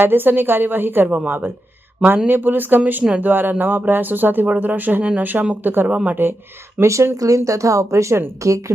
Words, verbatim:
કાયદેસરની કાર્યવાહી કરવામાં આવેલ. માનનીય પોલીસ કમિશનર દ્વારા નવા પ્રયાસો સાથે વડોદરા શહેરને નશામુક્ત કરવા માટે મિશન ક્લીન તથા ઓપરેશન કેક